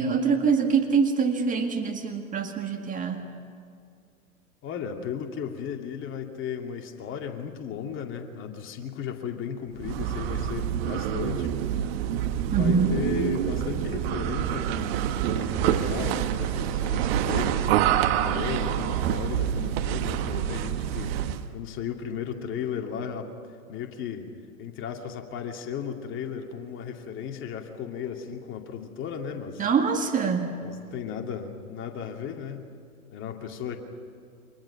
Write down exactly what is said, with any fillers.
Outra coisa, o que que tem de tão diferente nesse próximo G T A? Olha, pelo que eu vi ali, ele vai ter uma história muito longa, né? A do cinco já foi bem comprida, esse aí vai ser bastante. Vai ter bastante referência. Quando saiu o primeiro trailer lá, meio que, entre aspas, apareceu no trailer como uma referência, já ficou meio assim com a produtora, né? Mas, Nossa! Mas não tem nada, nada a ver, né? Era uma pessoa